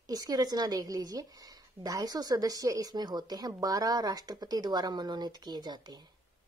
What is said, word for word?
इसकी रचना देख लीजिए। ढाई सौ सदस्य इसमें होते हैं, बारह राष्ट्रपति द्वारा मनोनीत किए जाते हैं।